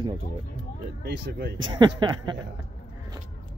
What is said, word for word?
To it. It basically. Yeah.